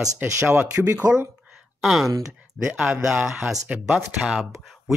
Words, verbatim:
has a shower cubicle and the other has a bathtub which